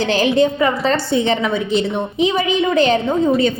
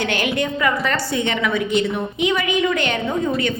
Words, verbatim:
L D F പ്രവർത്തകർ സ്വീകരണമൊരുക്കിയിരുന്നു. ഈ വഴിയിലൂടെയായിരുന്നു U D F